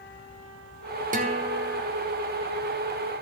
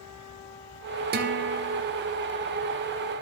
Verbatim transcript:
(no speech)